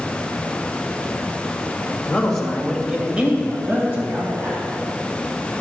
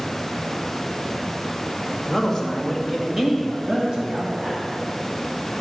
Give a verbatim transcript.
Another sign wouldn't get any notice about that.